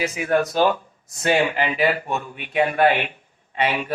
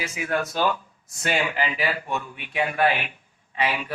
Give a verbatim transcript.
This is also same, and therefore we can write angle